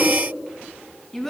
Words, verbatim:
You